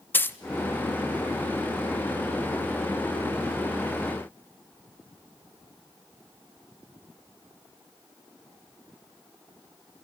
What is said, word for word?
(no speech)